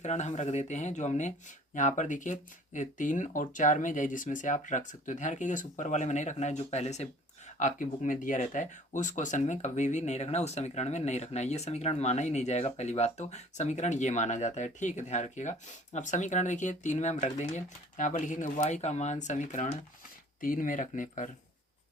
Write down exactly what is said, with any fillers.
समीकरण हम रख देते हैं जो हमने यहाँ पर देखिए तीन और चार में जाए जिसमें से आप रख सकते हो। ध्यान रखिएगा ऊपर वाले में नहीं रखना है, जो पहले से आपकी बुक में दिया रहता है उस क्वेश्चन में कभी भी नहीं रखना, उस समीकरण में नहीं रखना है। ये समीकरण माना ही नहीं जाएगा, पहली बात तो समीकरण ये माना जाता है, ठीक है, ध्यान रखिएगा। अब समीकरण देखिए तीन में हम रख देंगे, यहाँ पर लिखेंगे y का मान समीकरण तीन में रखने पर